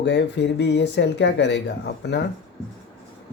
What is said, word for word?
गए, फिर भी ये सेल क्या करेगा, अपना